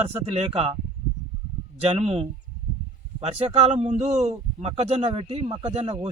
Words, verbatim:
వసతి లేక జనుము వర్షాకాలం ముందు మొక్కజొన్న పెట్టి మొక్కజొన్న